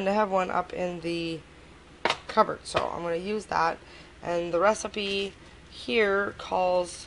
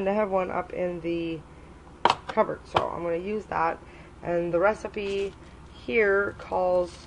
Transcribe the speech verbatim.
And I have one up in the cupboard, so I'm going to use that. And the recipe here calls